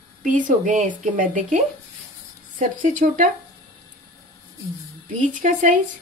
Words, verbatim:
Piece हो गए हैं इसके मैदे के। सबसे छोटा बीच का साइज